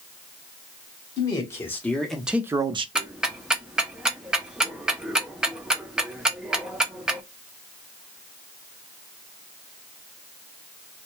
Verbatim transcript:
Give me a kiss, dear, and take your old... Sh